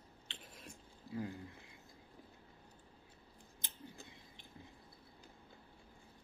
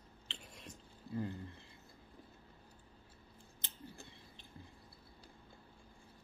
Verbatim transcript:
Mm.